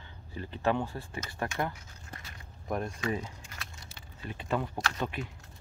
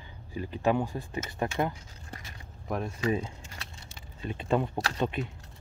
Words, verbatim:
Si le quitamos este que está acá, parece, si le quitamos poquito aquí,